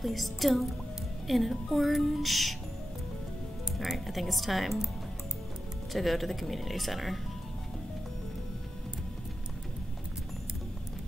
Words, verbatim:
Please don't. And an orange. Alright, I think it's time to go to the community center.